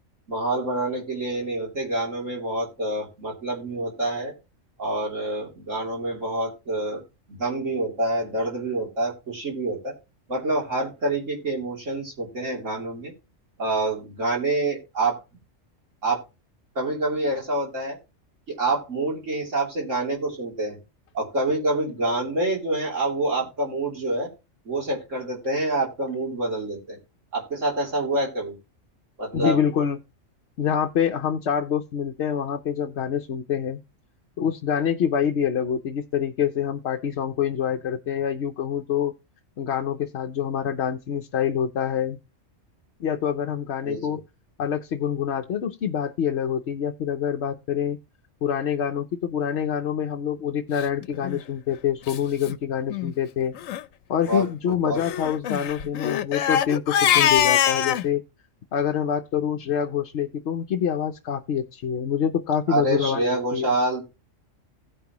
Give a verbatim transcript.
माहौल बनाने के लिए ही नहीं होते, गानों में बहुत अ, मतलब भी होता है। और अ, गानों में बहुत अ, गम भी होता है, दर्द भी होता है, खुशी भी होता है। मतलब हर तरीके के इमोशंस होते हैं गानों में। अ, गाने, आप आप कभी कभी ऐसा होता है कि आप मूड के हिसाब से गाने को सुनते हैं, और कभी कभी गाने जो है आप वो आपका मूड जो है वो सेट कर देते हैं, आपका मूड बदल देते हैं। आपके साथ ऐसा हुआ है कभी? जी मतलब। बिल्कुल। जहाँ पे हम चार दोस्त मिलते हैं वहां पे जब गाने सुनते हैं तो उस गाने की वाइब भी अलग होती है। जिस तरीके से हम पार्टी सॉन्ग को एंजॉय करते हैं, या यूं कहूँ तो गानों के साथ जो हमारा डांसिंग स्टाइल होता है, या तो अगर हम गाने जी को जी। अलग से गुनगुनाते हैं तो उसकी बात ही अलग होती है। या फिर अगर बात करें पुराने गानों की, तो पुराने गानों में हम लोग उदित नारायण के गाने सुनते थे, सोनू निगम के गाने सुनते थे। और फिर बहुत जो बहुत। मजा था उस गानों से ना, वो तो दिल को सुकून दे जाता है। जैसे अगर मैं बात करूँ श्रेया घोषाल की, तो उनकी भी आवाज काफी अच्छी है, मुझे तो काफी अरे मधुर आवाज श्रेया लगती है। घोषाल,